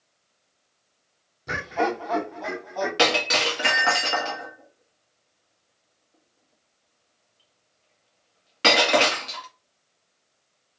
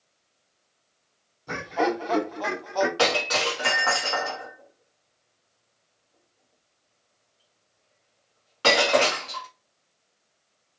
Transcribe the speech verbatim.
(no speech)